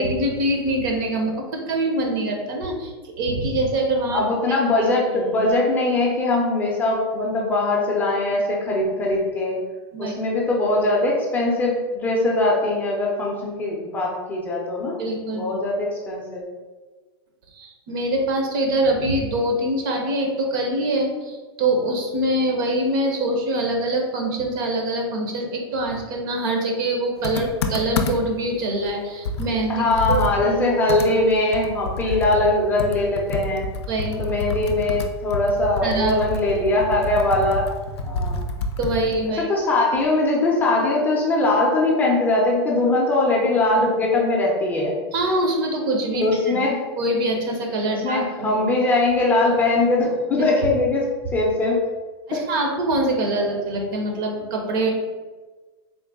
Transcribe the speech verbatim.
Repeat नहीं करने का और खुद का भी मन नहीं करता ना कि एक ही जैसे अगर वहां अब उतना पे वही बजट चीज है। बजट नहीं है कि हम हमेशा मतलब बाहर से लाएं ऐसे खरीद खरीद के। वही उसमें भी तो बहुत ज्यादा एक्सपेंसिव ड्रेसेस आती हैं, अगर फंक्शन की बात की जाए तो ना, बिल्कुल। बहुत ज्यादा एक्सपेंसिव। मेरे पास तो इधर अभी दो तीन शादी है, एक तो कल ही है। तो उसमें वही मैं सोच रही हूँ, अलग अलग फंक्शन है, अलग अलग फंक्शन। एक तो आजकल ना हर जगह वो कलर कलर कोड भी चल रहा है। मेहंदी हाँ तो हाँ, जैसे हल्दी में हाँ, पीला रंग रंग ले लेते हैं, वही तो मेहंदी में थोड़ा सा हरा, वो रंग ले लिया हरे वाला। हाँ। तो वही अच्छा, वही तो शादियों में, जिस दिन शादी होती है उसमें लाल तो नहीं पहन के जाते, क्योंकि दुल्हन तो ऑलरेडी लाल गेटअप में रहती है। हाँ उसमें तो कुछ भी तो पहन उसमें लो, कोई भी अच्छा सा कलर उसमें डार्क हम कलर। भी जाएंगे लाल पहन के तो लगेंगे कि सेम सेम। अच्छा आपको कौन से कलर अच्छे लगते हैं, मतलब कपड़े